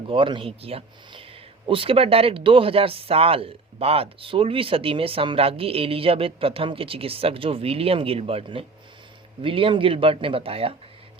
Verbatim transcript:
गौर नहीं किया। उसके बाद डायरेक्ट दो हज़ार साल बाद सोलहवीं सदी में साम्राज्ञी एलिजाबेथ प्रथम के चिकित्सक जो विलियम गिलबर्ट ने विलियम गिलबर्ट ने बताया